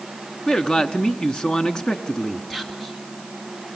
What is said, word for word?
We are glad to meet you so unexpectedly.